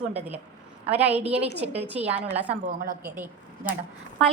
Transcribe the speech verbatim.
ഉണ്ട് ഇതിൽ അവർ ഐഡിയ വെച്ചിട്ട് ചെയ്യാനുള്ള സംഭവങ്ങളൊക്കെ ദേ കണ്ടോ. പല